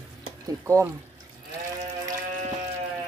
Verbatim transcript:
thịt cơm.